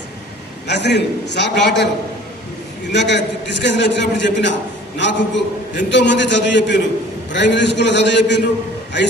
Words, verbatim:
Nasreen sir doctor ఇందాక discussion వచ్చినప్పుడు చెప్పిన నాకు ఎంతో మంది చదువు చెప్పారు. ప్రైమరీ స్కూల్లో చదువు చెప్పారు, హై